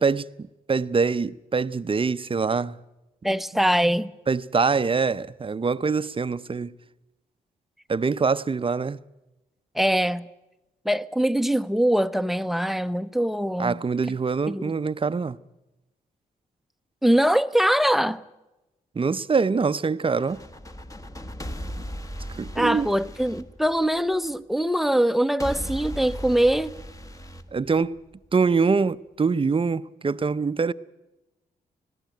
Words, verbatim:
Pad, pad day, pad day, sei lá. Pad Thai. Pad thai, é. é Alguma coisa assim, eu não sei. É bem clássico de lá, né? É. Mas comida de rua também lá é Ah, muito. comida de rua eu não, não, não encaro, não. Não encara! Não sei, não, se eu encaro, ó. Ah, pô, tem- pelo menos uma, um negocinho tem que comer. Eu tenho um tunhum, tuyum, que eu tenho interesse.